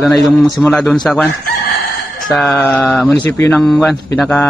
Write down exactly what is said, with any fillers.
na yung simula doon sa kwan sa munisipyo ng kwan pinaka